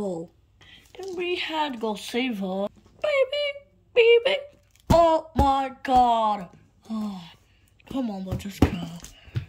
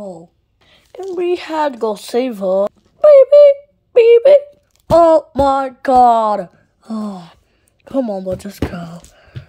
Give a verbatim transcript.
Oh, then we had to go save her. Baby, baby. Oh my God. Oh, come on, let's just go.